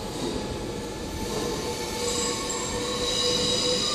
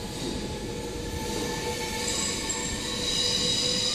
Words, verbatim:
(no speech)